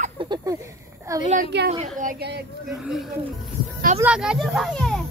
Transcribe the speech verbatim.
अब लोग क्या अब लोग